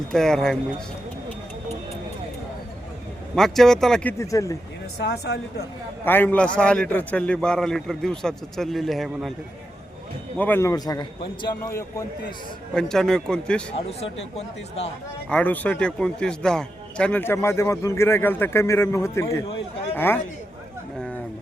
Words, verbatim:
तयार आहे म्हैस. मागच्या वेताला किती चालली? सहा सहा लिटर टाइमला सहा लिटर चालली, बारा लिटर दिवसाचं चाललेली आहे म्हणाले. मोबाईल नंबर सांगा. पंच्याण्णव एकोणतीस पंच्याण्णव एकोणतीस अडुसष्ट एकोणतीस दहा अडुसष्ट एकोणतीस दहा. चॅनलच्या माध्यमातून गिऱ्हाईकाला तर कमी रमी होतील की? हा